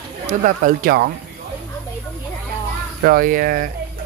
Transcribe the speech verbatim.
Chúng ta tự chọn. Rồi